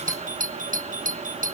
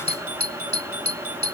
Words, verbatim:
(no speech)